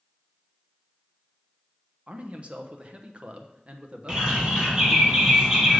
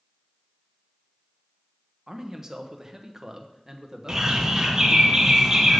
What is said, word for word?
Arming himself with a heavy club and with a bow and arrow, he advanced.